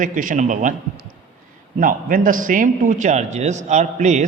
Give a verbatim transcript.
Equation number one. Now when the same two charges are placed